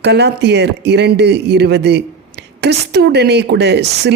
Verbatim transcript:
கலாத்தியர் இரண்டு இருபது. கிறிஸ்துவுடனே கூட சில